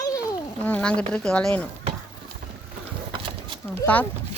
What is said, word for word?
அங்கிட்டு இருக்கு வளையணும். தா